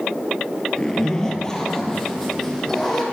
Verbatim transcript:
(no speech)